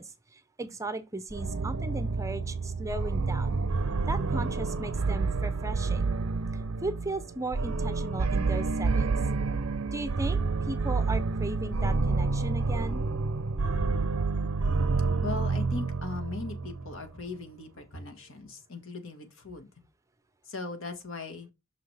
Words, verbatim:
Exotic cuisines often encourage slowing down. That contrast makes them refreshing. Food feels more intentional in those settings. Do you think people are craving that connection again? Well, I think uh, many people are craving deeper connections, including with food. So that's why